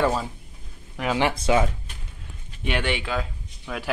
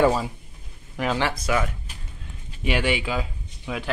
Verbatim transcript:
one around that side. Yeah, there you go. I'm gonna take